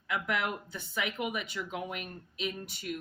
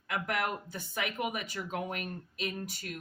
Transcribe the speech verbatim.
about the cycle that you're going into